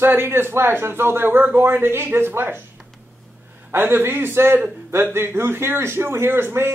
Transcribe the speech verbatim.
said, eat his flesh, and so that we're going to eat his flesh. And if he said that the, who hears you hears me,